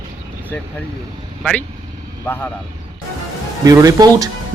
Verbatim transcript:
শেখ ফরিদুল, বাড়ি বাহারাল। Bureau report.